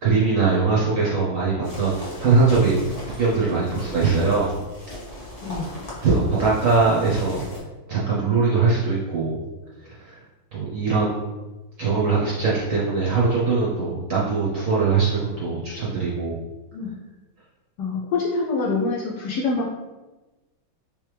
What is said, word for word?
그림이나 영화 속에서 많이 봤던 환상적인 풍경들을 많이 볼 수가 있어요. 그래서 바닷가에서 잠깐 물놀이도 할 수도 있고, 또 이런 경험을 하기 쉽지 않기 때문에 하루 정도는 또 남부 투어를 하시는 것도 추천드리고. 어, 호진 하루가 로마에서 두 시간밖에